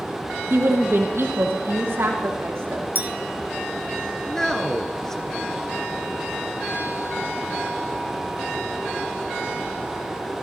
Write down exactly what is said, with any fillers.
He would have been equal to any sacrifice, though. No.